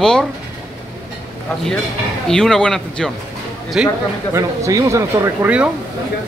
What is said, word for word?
Por Así es. Y una buena atención. ¿Sí? Bueno, seguimos en nuestro recorrido.